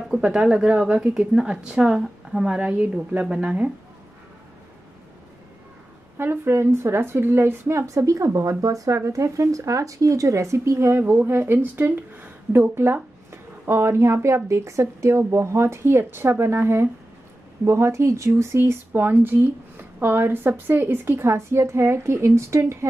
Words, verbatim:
आपको पता लग रहा होगा कि कितना अच्छा हमारा ये ढोकला बना है। Hello friends, Swaraj foodie lives में आप सभी का बहुत बहुत स्वागत है। फ्रेंड्स, आज की ये जो रेसिपी है वो है इंस्टेंट ढोकला, और यहाँ पे आप देख सकते हो बहुत ही अच्छा बना है, बहुत ही जूसी, स्पॉन्जी, और सबसे इसकी खासियत है कि इंस्टेंट है।